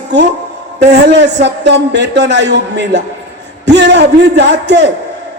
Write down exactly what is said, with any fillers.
को पहले सप्तम वेतन आयोग मिला, फिर अभी जाके